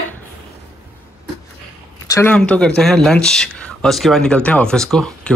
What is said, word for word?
चलो हम तो करते हैं लंच और उसके बाद निकलते हैं ऑफिस को।